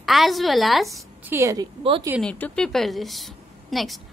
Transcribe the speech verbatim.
as well as theory. Both you need to prepare this. Next,